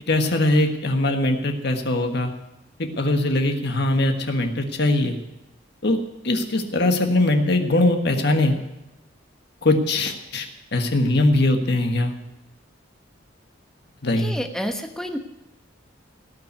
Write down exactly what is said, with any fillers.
कैसा रहे कि हमारा मेंटर कैसा होगा, ठीक अगर उसे लगे कि हाँ, हमें अच्छा मेंटर चाहिए, तो किस-किस तरह से अपने मेंटर के गुण वो पहचानें? कुछ ऐसे नियम भी होते हैं क्या? बताइए। देखिए ऐसा कोई